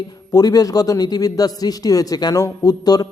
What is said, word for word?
পরিবেশগত নীতিবিদ্যার সৃষ্টি হয়েছে কেন? উত্তর,